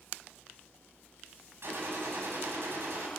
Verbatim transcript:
(no speech)